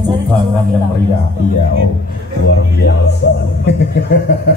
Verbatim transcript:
Bukangan yang meriah, iya, oh luar biasa.